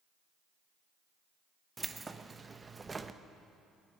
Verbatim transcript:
(no speech)